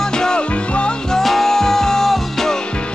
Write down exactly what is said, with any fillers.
(no speech)